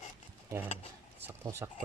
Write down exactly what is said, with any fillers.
Ayan, saktong sakto.